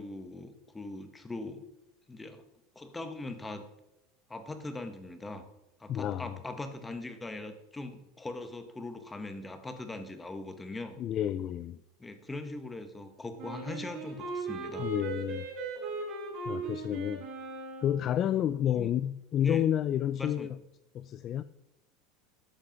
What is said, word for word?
그, 그 주로 이제 걷다 보면 다 아파트 단지입니다. 아파트, 아, 아, 아파트 단지가 아니라 좀 걸어서 도로로 가면 이제 아파트 단지 나오거든요. 예, 예, 네, 그런 식으로 해서 걷고 한 1시간 정도 걷습니다. 예. 아, 그러시군요. 그리고 다른 뭐 음, 운- 예, 운동이나 이런 취미는 말씀, 없- 없으세요?